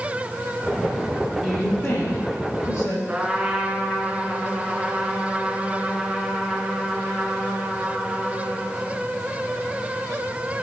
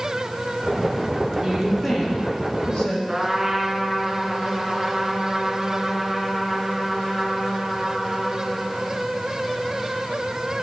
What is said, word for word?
Do you think, she said,